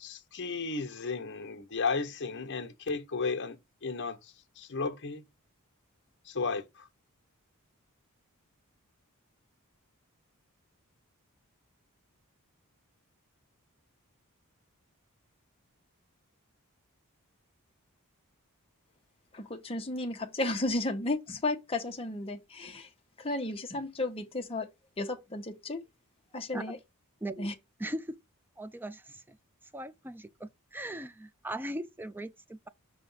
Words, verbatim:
squeezing the icing and cake away on, in a sloppy swipe. 준수님이 갑자기 없어지셨네? 스와이프까지 하셨는데 클라니 육십삼 쪽 밑에서 여섯 번째 줄 하실래요? 아, 네. 네. 어디 가셨어요? 스와이프 하시고 Alex reached back